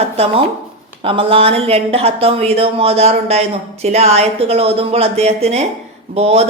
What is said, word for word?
ഹത്തമും റമളാനിൽ രണ്ട് ഹത്തം വീതവും ഓതാറുണ്ടായിരുന്നു. ചില ആയത്തുകൾ ഓതുമ്പോൾ അദ്ദേഹത്തിന് ബോധ